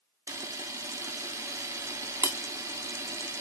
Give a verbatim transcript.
(no speech)